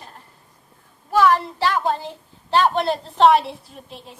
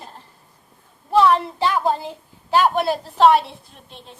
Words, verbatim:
One, that one, that one at the side is the biggest.